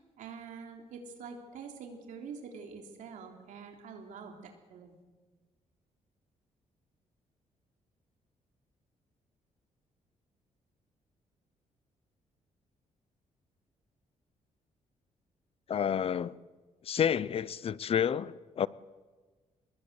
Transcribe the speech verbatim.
And it's like tasting curiosity itself, and I love that feeling. Uh, Same, it's the thrill of